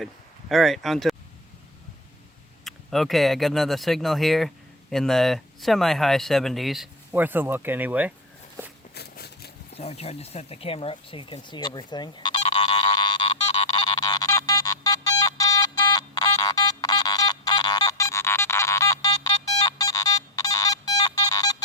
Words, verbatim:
All right, on to... Okay, I got another signal here in the semi-high seventies. Worth a look anyway. So I tried to set the camera up so you can see everything.